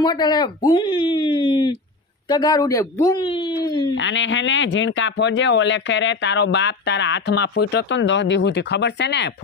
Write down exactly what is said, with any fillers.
મોટલે બૂમ તગારું દે બૂમ અને હેને ઝીણકા ફોજે ઓલે ખેરે તારો બાપ તારા હાથમાં ફૂટ્યો તો ને દસ દી સુધી ખબર છે ને